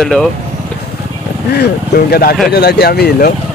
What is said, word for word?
तुमका दाखवायच्यासाठी आम्ही येलो.